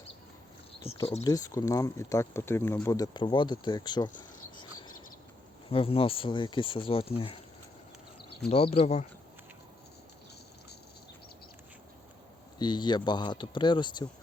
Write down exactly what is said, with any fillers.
Тобто обрізку нам і так потрібно буде проводити, якщо ви вносили якісь азотні добрива і є багато приростів,